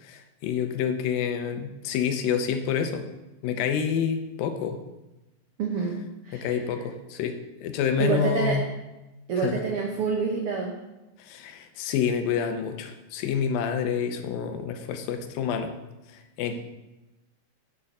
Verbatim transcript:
Y yo creo que sí, sí o sí es por eso. Me caí poco, Ujú. me caí poco, sí. Echo de Igual te, menos. te- igual te tenían full vigilado. Sí, me cuidaban mucho. Sí, mi madre hizo un esfuerzo extrahumano en